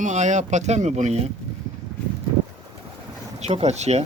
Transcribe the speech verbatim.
Ama ayağı paten mi bunun ya? Çok aç ya.